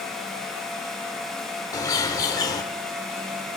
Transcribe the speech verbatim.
(no speech)